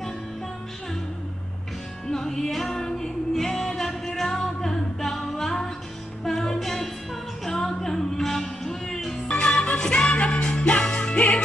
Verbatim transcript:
Taka żal, no ja nie, nie da droga dała, paniecka droga na